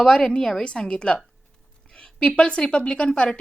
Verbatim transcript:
पवार यांनी यावेळी सांगितलं. People's Republican party